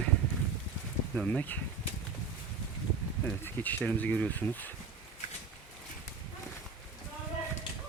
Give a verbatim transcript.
dönmek. Evet, geçişlerimizi görüyorsunuz.